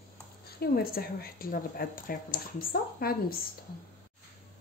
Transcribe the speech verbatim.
خليهم يرتاحوا واحد الربعة دقائق ولا خمسة عاد نبسطهم.